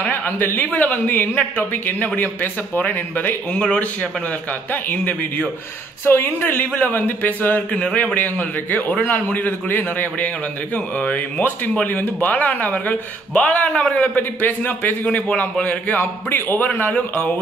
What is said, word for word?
அந்த லீவ்ல வந்து என்ன டாபிக் என்ன விடயம் பேச போறேன் என்பதை உங்களோடு ஷேர் பண்ணுவதற்காக தான் இந்த வீடியோ. ஸோ இன்று லீவ்ல வந்து பேசுவதற்கு நிறைய விடயங்கள் இருக்கு. ஒரு நாள் முடிகிறதுக்குள்ளேயே நிறைய விடயங்கள் வந்திருக்கு. மோஸ்ட் இம்பார்ட்லி வந்து பாலா அண்ணா அவர்கள் பாலா அண்ணா அவர்களை பற்றி பேசினா பேசிக்கொண்டே போகலாம் போல இருக்கு. அப்படி ஒவ்வொரு நாளும்